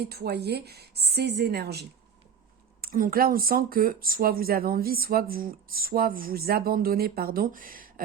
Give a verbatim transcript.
nettoyer ces énergies. Donc là, on sent que soit vous avez envie, soit que vous, soit vous abandonnez, pardon,